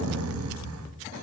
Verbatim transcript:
(no speech)